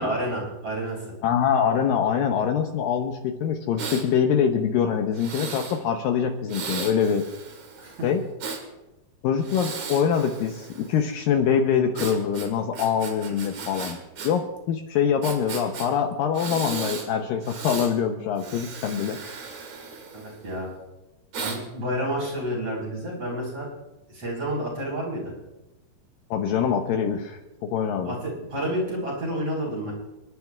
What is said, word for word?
Arena. Arenası. Aha Arena aynen arenasını almış getirmiş. Çocuktaki Beyblade'i bir gör hani bizimkine çarpsa parçalayacak bizimkini. Öyle bir şey. Çocuklar oynadık biz. iki üç kişinin Beyblade'i kırıldı böyle nasıl ağlıyor millet falan. Yok hiçbir şey yapamıyoruz abi. Para, para o zaman da her şey satın alabiliyormuş abi çocukken bile. Evet ya. Bayram harçlığı verirlerdi bize. Ben mesela senin zamanında Atari var mıydı? Tabii canım Atari üf. Çok oynardım. Ate- para biriktirip Atari oyunu alırdım ben.